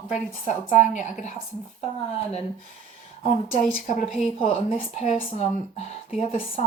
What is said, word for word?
ready to settle down yet. I'm going to have some fun and I want to date a couple of people, and this person on the other side